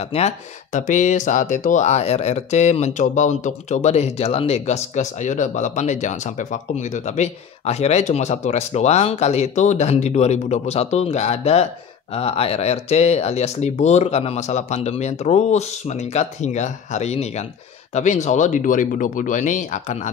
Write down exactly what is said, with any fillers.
Tapi saat itu A R R C mencoba untuk coba deh jalan deh gas-gas, ayo udah balapan deh jangan sampai vakum gitu. Tapi akhirnya cuma satu race doang kali itu, dan di dua ribu dua puluh satu nggak ada uh, A R R C alias libur karena masalah pandemi yang terus meningkat hingga hari ini kan. Tapi insya Allah di dua ribu dua puluh dua ini akan ada